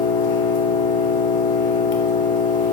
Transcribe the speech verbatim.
(no speech)